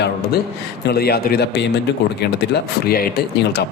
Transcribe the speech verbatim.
ആണുള്ളത്. നിങ്ങൾ യാതൊരുവിധ പേയ്മെൻറ്റ് കൊടുക്കേണ്ടതില്ല, ഫ്രീ ആയിട്ട് നിങ്ങൾക്ക്